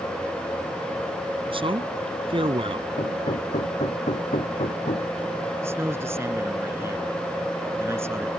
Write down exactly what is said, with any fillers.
So, farewell. It smells December now, I think. And I saw it.